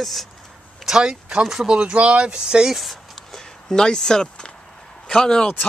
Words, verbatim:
Tight, comfortable to drive, safe, nice set of Continental tires.